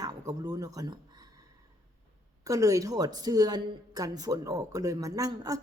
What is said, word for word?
าวก็บ่รู้เนาะค่ะเนาะก็เลยถอดเสื้อกันฝนออกก็เลยมานั่งเอ้า